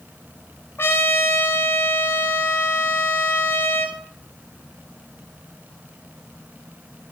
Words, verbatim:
(no speech)